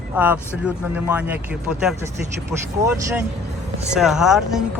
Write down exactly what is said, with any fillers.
Абсолютно немає ніяких потертостей чи пошкоджень. Все гарненько.